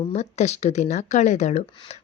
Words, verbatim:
ಮತ್ತಷ್ಟು ದಿನ ಕಳೆದಳು.